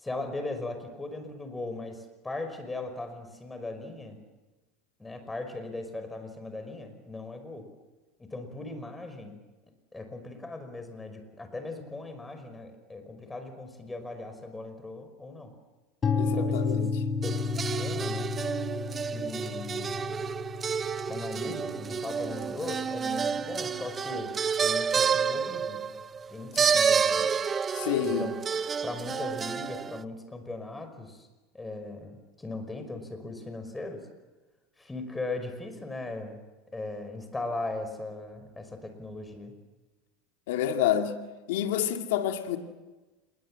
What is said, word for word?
se ela, beleza, ela quicou dentro do gol, mas parte dela estava em cima da linha, né, parte ali da esfera estava em cima da linha, não é gol. Então, por imagem, é complicado mesmo, né, de, até mesmo com a imagem, né, é complicado de conseguir avaliar se a bola entrou ou não. Exatamente. Para muitas ligas, para muitos campeonatos é, que não tem tantos recursos financeiros, fica difícil, né, é, instalar essa, essa tecnologia. É verdade. E você que está mais por